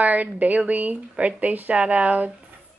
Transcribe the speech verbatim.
Our daily birthday shoutouts.